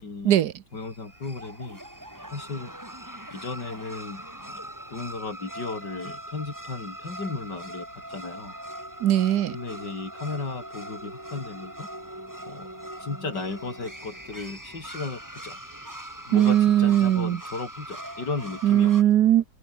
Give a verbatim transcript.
이 네. 동영상 프로그램이 사실 이전에는 누군가가 미디어를 편집한 편집물만 우리가 봤잖아요. 네. 근데 이제 이 카메라 보급이 확산되면서 어 진짜 날것의 것들을 실시간으로 보자. 뭐가 진짠지 한번 음. 겨뤄보자. 이런 느낌이었거든요. 음.